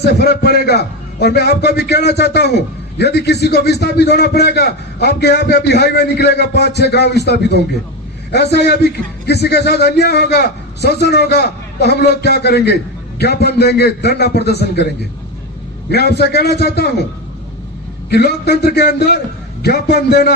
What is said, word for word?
से फर्क पड़ेगा। और मैं आपको भी कहना चाहता हूं, यदि किसी को विस्थापित होना पड़ेगा, आपके यहाँ पे अभी हाईवे निकलेगा, पांच छह गांव विस्थापित होंगे। ऐसा ही अभी किसी के साथ अन्याय होगा, शोषण होगा, तो हम लोग क्या करेंगे? ज्ञापन देंगे, धरना प्रदर्शन करेंगे। मैं आपसे कहना चाहता हूं कि लोकतंत्र के अंदर ज्ञापन देना